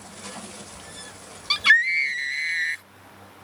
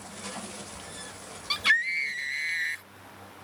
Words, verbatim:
(no speech)